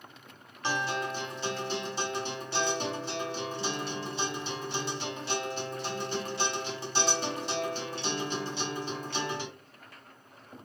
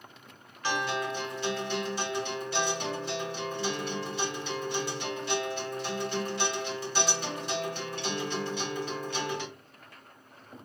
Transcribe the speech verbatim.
(no speech)